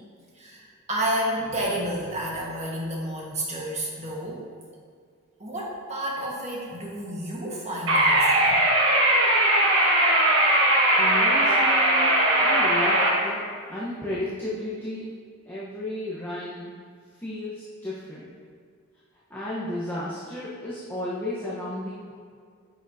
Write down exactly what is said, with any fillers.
I am terrible at avoiding the monsters, though. What part of it do you find the most fun? Honestly, I like the unpredictability. Every run feels different, and disaster is always around the